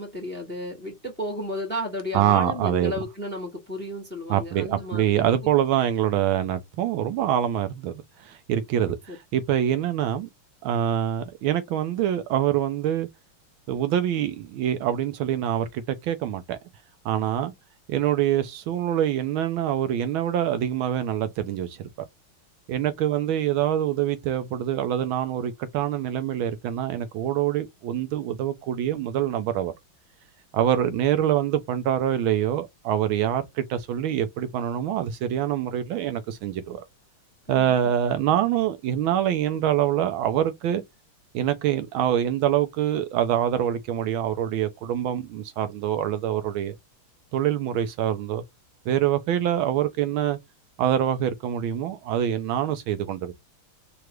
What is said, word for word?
தெரியாது. விட்டு போகும்போது தான் அதோடைய ஆ ஆழம் எந்த அதேதான். அளவுக்குன்னு நமக்கு புரியும்னு சொல்லுவாங்க. அப்படி அந்த அப்படி மாதிரி. அதுபோல தான் எங்களோட நட்பும் ரொம்ப ஆழமா இருந்தது. இருக்கிறது. சரி. இப்ப என்னன்னா, ஆ எனக்கு வந்து அவர் வந்து உதவி எ அப்படின்னு சொல்லி நான் அவர்கிட்ட கேட்க மாட்டேன். ஆனா, என்னுடைய சூழ்நிலை என்னன்னு அவரு என்ன விட அதிகமாவே நல்லா தெரிஞ்சு வச்சிருப்பார். எனக்கு வந்து ஏதாவது உதவி தேவைப்படுது அல்லது நான் ஒரு இக்கட்டான நிலைமையில இருக்கேன்னா, எனக்கு ஓடோடி வந்து உதவக்கூடிய முதல் நபர் அவர். அவர் நேர்ல வந்து பண்றாரோ இல்லையோ, அவர் யார்கிட்ட சொல்லி எப்படி பண்ணணுமோ, அது சரியான முறையில எனக்கு செஞ்சுடுவார். ஆ ம். நானும் என்னால இயன்ற அளவுல அவருக்கு எனக்கு அ எந்த அளவுக்கு அது ஆதரவளிக்க முடியும், அவருடைய குடும்பம் சார்ந்தோ அல்லது அவருடைய தொழில்முறை சார்ந்தோ, வேறு வகையில அவருக்கு என்ன ஆதரவாக இருக்க முடியுமோ, அதை நானும் செய்து கொண்டிருப்பேன்.